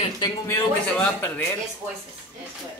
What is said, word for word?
Tengo miedo que se va a perder. Es jueces. Es jueces.